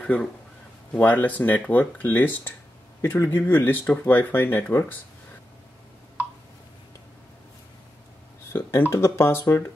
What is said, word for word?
your wireless network list. It will give you a list of Wi-Fi networks. So enter the password